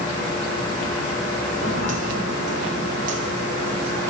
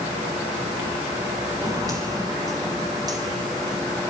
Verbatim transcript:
(no speech)